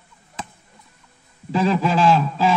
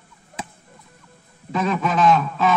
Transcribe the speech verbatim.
Dagapara.